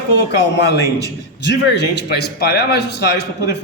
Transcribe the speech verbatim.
colocar uma lente divergente para espalhar mais os raios para poder